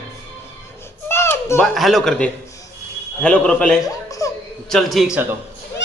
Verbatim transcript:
Hello कर दे, hello करो पहले। चल ठीक है तो